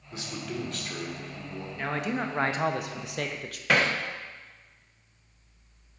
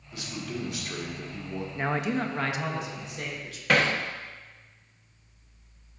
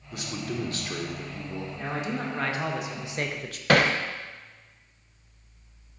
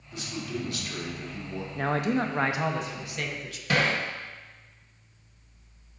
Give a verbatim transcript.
This would demonstrate that he wa- Now I do not write all this for the sake of the